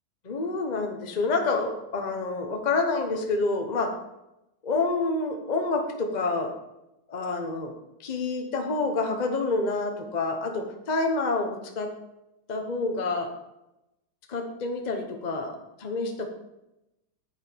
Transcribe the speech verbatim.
どうなんでしょう、なんか、あの、わからないんですけど、ま、音音楽とか、あの、聴いた方がはかどるなとか、あとタイマーを使った方が使ってみたりとか試した